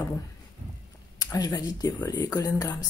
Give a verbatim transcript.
Bon, je valide des volets Golden Grams.